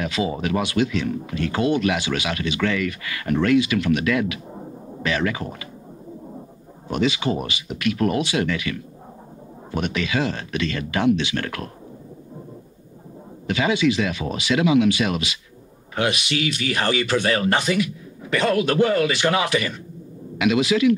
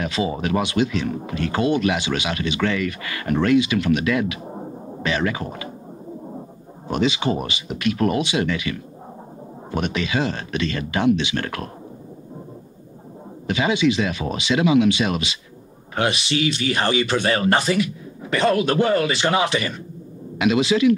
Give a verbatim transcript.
therefore that was with him when he called Lazarus out of his grave and raised him from the dead, bear record. For this cause the people also met him, for that they heard that he had done this miracle. The Pharisees therefore said among themselves, Perceive ye how ye prevail nothing? Behold, the world is gone after him. And there were certain